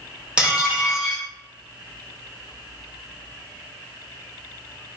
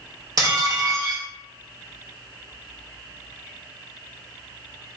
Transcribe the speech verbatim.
(no speech)